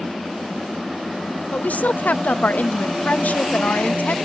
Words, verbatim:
But we still kept up our intimate friendship and our intense